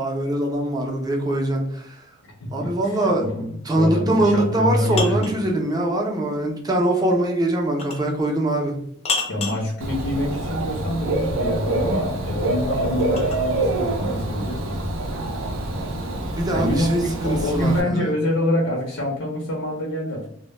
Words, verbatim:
Abi öyle adam var mı diye koyacaksın. Abi valla tanıdıkta manıdıkta varsa oradan çözelim ya, var mı? Yani bir tane o formayı giyeceğim ben, kafaya koydum abi. Ya maşukunu giymek istiyorsan da bir de abi şey sıkıntısı var. O gün bence özel olarak artık şampiyonluk zamanında geldi.